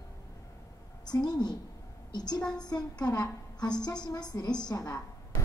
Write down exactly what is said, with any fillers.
次にいちばん線から発車します列車は